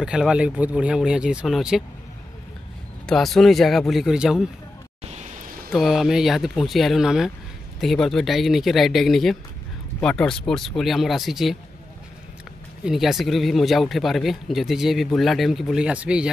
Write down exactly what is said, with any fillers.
खेलवार लगे बहुत बढ़िया बढ़िया जिनिस मान अच्छे तो आसुन ये जगह बुली कर जाऊन तो आम यहाँ पहुँची आलुन आम देखिपे डाइक नहीं राइड डाइक नहीं वाटर स्पोर्ट्स बोली आमर आसी इनके आसिक भी मजा उठे पारे जदि जी भी बुल्ला डैम की बुल आसबे